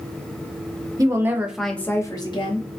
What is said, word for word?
He will never find ciphers again.